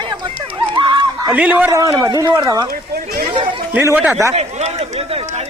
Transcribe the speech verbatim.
నీళ్ళు కొడదామా నీళ్ళు కొడదామా నీళ్ళు కొట్టద్దా